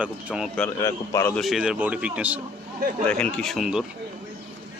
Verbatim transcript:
খুব চমৎকার, এরা খুব পারদর্শী, এদের বডি ফিটনেস দেখেন কি সুন্দর।